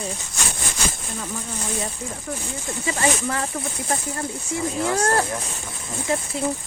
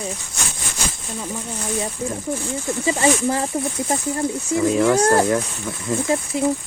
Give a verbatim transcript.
Eh, kena makan ngeliat tuh, tuh, itu, cep, ayo, ma, tuh bertipasihan di sini. Ayos, ayos. Cep, sing,